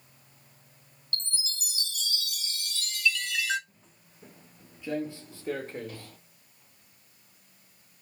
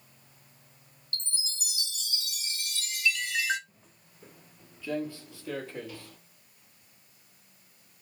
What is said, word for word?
James Staircase.